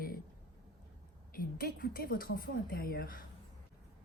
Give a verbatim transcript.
et d'écouter votre enfant intérieur.